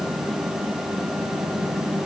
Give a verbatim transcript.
(no speech)